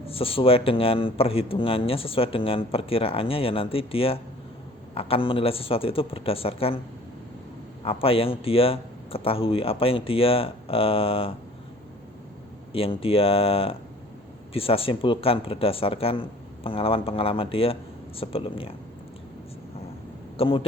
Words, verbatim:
sesuai dengan perhitungannya, sesuai dengan perkiraannya, ya nanti dia akan menilai sesuatu itu berdasarkan apa yang dia ketahui, apa yang dia eh, yang dia bisa simpulkan berdasarkan pengalaman-pengalaman dia sebelumnya. Kemudian